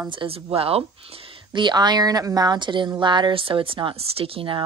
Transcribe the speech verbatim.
as well. The iron mounted in ladder so it's not sticking out.